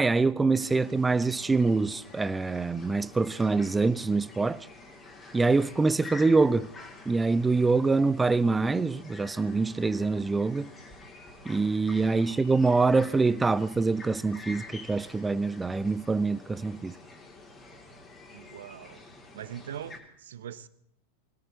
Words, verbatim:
Aí eu comecei a ter mais estímulos é, mais profissionalizantes no esporte. E aí eu comecei a fazer yoga. E aí do yoga eu não parei mais, já são vinte e três anos de yoga. E aí chegou uma hora, eu falei, tá, vou fazer educação física, que eu acho que vai me ajudar. Eu me formei em educação física. Uau! Mas então, se você